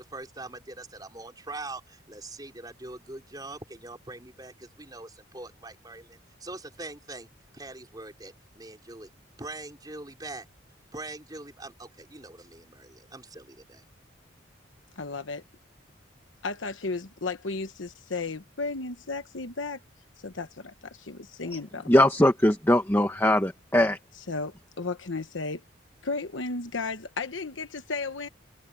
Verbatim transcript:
The first time I did, I said, I'm on trial. Let's see, did I do a good job? Can y'all bring me back? Because we know it's important, right, Marilyn? So it's a thing thing. Patty's word that me and Julie, bring Julie back. Bring Julie back. Okay, you know what I mean, Marilyn. I'm silly today. I love it. I thought she was, like we used to say, bringing sexy back. So that's what I thought she was singing about. Y'all suckers don't know how to act. So what can I say? Great wins, guys. I didn't get to say a win.